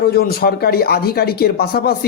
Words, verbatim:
তেরো জন সরকারি আধিকারিকের পাশাপাশি